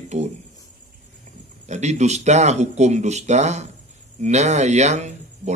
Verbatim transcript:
pun. Jadi dusta, hukum dusta, na yang